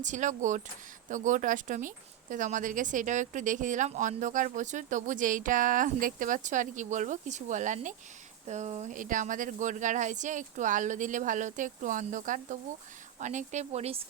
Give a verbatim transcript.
ছিল গোট, তো গোট অষ্টমী, তো তোমাদেরকে সেটাও একটু দেখে দিলাম। অন্ধকার প্রচুর, তবু যেইটা দেখতে পাচ্ছ আর কি বলবো, কিছু বলার নেই। তো এটা আমাদের গোট গাড়া হয়েছে, একটু আলো দিলে ভালো হতো, একটু অন্ধকার, তবু অনেকটাই পরিষ্কার।